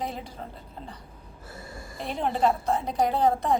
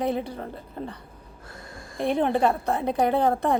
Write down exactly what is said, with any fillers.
കയ്യിലിട്ടിട്ടുണ്ട് കണ്ടോ വെയിൽ കൊണ്ട് കറുത്ത എൻ്റെ കൈയുടെ കറുത്ത